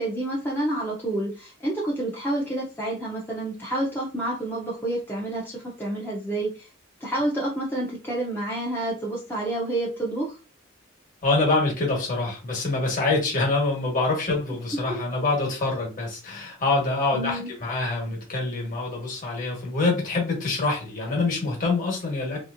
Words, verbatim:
دي مثلًا على طول، أنت كنت بتحاول كده تساعدها مثلًا، تحاول تقف معاها في المطبخ وهي بتعملها تشوفها بتعملها إزاي، تحاول تقف مثلًا تتكلم معاها، تبُص عليها وهي بتطبخ؟ آه، أنا باعمل كده بصراحة، بس ما باساعدش، يعني أنا ما ما باعرفش أطبخ بصراحة، أنا باقعد أتفرّج بس، أقعد أقعد أحكي إمم. معاها ونتكلّم، أقعد أبُص عليها ف وهي بتحب تشرح لي، يعني أنا مش مهتم أصلًا هي الأكل